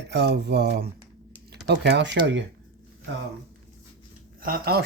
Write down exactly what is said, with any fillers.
of, um, okay, I'll show you. Um, I'll